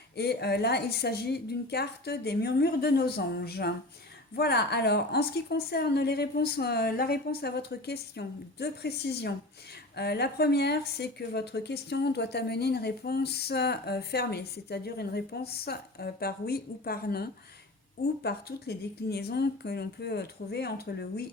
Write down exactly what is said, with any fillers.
Et euh, là, il s'agit d'une carte des murmures de nos anges. Voilà, alors en ce qui concerne les réponses, euh, la réponse à votre question, deux précisions. Euh, la première, c'est que votre question doit amener une réponse euh, fermée, c'est-à-dire une réponse euh, par oui ou par non, ou par toutes les déclinaisons que l'on peut trouver entre le oui